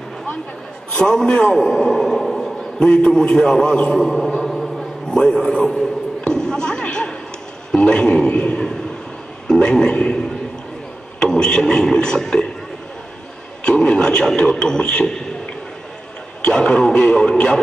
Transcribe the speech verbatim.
सामने आओ, नहीं तो मुझे आवाज दो, मैं आ रहा हूं। नहीं नहीं नहीं, तुम मुझसे नहीं मिल सकते। क्यों मिलना चाहते हो तुम मुझसे? क्या करोगे और क्या